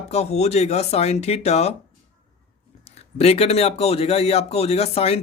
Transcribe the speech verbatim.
आपका हो जाएगा साइन थीटा, ब्रैकेट में आपका हो जाएगा, ये आपका हो जाएगा साइन